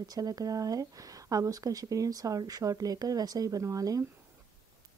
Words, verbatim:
अच्छा लग रहा है। आप उसका स्क्रीन शॉट लेकर वैसा ही बनवा लें।